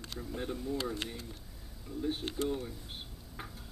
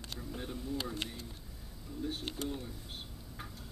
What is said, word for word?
from Metamora named Melissa Goins.